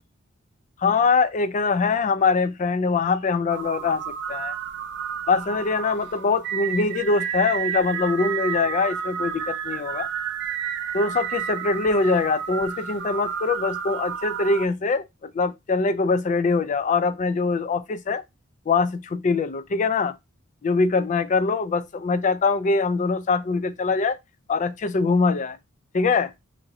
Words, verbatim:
हाँ, एक है हमारे फ्रेंड वहाँ पे हम लोग रह सकते हैं। बात समझ रही है ना, मतलब बहुत नि निजी दोस्त है, उनका मतलब रूम मिल जाएगा, इसमें कोई दिक्कत नहीं होगा। तो सब चीज़ सेपरेटली हो जाएगा, तुम उसकी चिंता मत करो, बस तुम अच्छे तरीके से मतलब चलने को बस रेडी हो जाओ और अपने जो ऑफ़िस है, वहाँ से छुट्टी ले लो, ठीक है ना? जो भी करना है कर लो, बस मैं चाहता हूँ कि हम दोनों साथ मिलकर चला जाए और अच्छे से घूमा जाए, ठीक है?